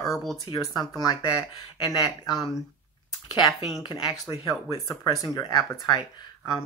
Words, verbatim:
herbal tea or something like that. And that um, caffeine can actually help with suppressing your appetite. Um,